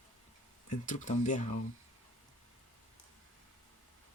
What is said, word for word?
Ten trup tam wjechał.